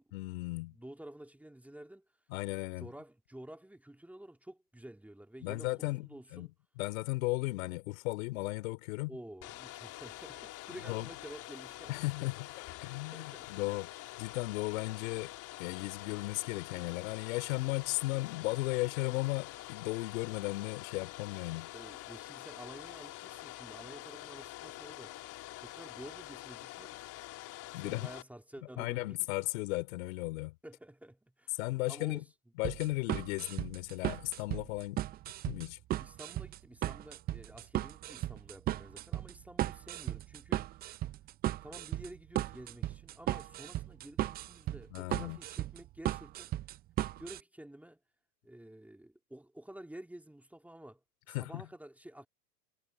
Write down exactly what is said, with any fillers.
Hmm. Doğu tarafında çekilen dizilerden Aynen aynen. coğrafi, coğrafi ve kültürel olarak çok güzel diyorlar. Ve Ben yemek zaten konusunda olsun. ben zaten doğuluyum, hani Urfalıyım, Alanya'da okuyorum. O direkt Doğu. ağzına kebap gelmiş şu an. Doğu. Cidden Doğu bence e, gezip görülmesi gereken yerler. Hani yaşanma açısından Batı'da yaşarım ama Doğu'yu görmeden de şey yapmam yani. Evet, ya şimdi sen Alanya'ya alışmışsın şimdi. Alanya tarafına alıştıktan sonra da tekrar Doğu bölgesine gitmek Biraz seni bayağı saracağına aynen eminim. sarsıyor, zaten öyle oluyor. Sen Ama başka ne, olsun. başka nereleri gezdin mesela, İstanbul'a falan gittin mi hiç? İstanbul'a gittim. İstanbul'da e, askerliğimi de İstanbul'da yaptım ben zaten. Ama İstanbul'u sevmiyorum. Çünkü tamam bir yere gidiyoruz gezmek için. Ama sonrasında geri dönüşümüzde o Ha, trafiği çekmek gerçekten diyorum ki kendime e, o, o kadar yer gezdim Mustafa ama sabaha kadar şey